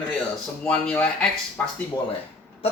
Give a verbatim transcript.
Real, semua nilai X pasti boleh.